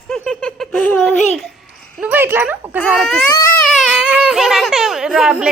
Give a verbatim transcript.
నువ్వు ఇట్లాను ఒకసారి వచ్చేసి నేనంటే